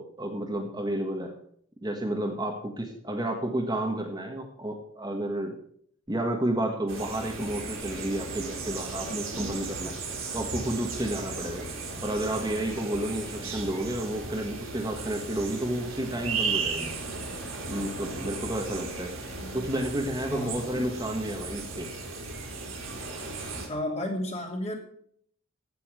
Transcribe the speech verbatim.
अ, मतलब अवेलेबल है। जैसे मतलब आपको किस अगर आपको कोई काम करना है औ अगर या मैं कोई बात करूँ, बाहर एक मोटर चल रही है आपके घर के बाहर, आपने उसको बंद करना है, तो आपको खुद उठ के जाना पड़ेगा। और अगर आप एआई को बोलोगे, इंस्ट्रक्शन दोगे और वो कनेक्ट उसके साथ कनेक्टेड होगी, तो वो उसी टाइम बंद हो जाएगी। उम, मतलब मेरे को तो ऐसा लगता है। कुछ बेनिफिट हैं, पर बहुत सारे नुकसान भी हैं भाई इसके। अ, भाई नुकसान भी है